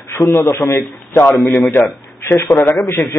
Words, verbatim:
শূন্য দশমিক চার মিলিমিটার। শেষ করার আগে বিশেষ